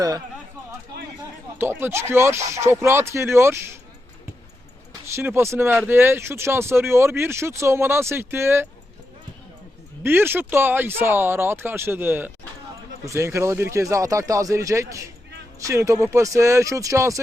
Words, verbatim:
Topla çıkıyor. Çok rahat geliyor. Şimdi pasını verdi. Şut şansı arıyor. Bir şut savunmadan sekti. Bir şut daha İsa rahat karşıladı. Kuzey'in kralı bir kez daha atak tazeleyecek. Şimdi topuk pası. Şut şansı.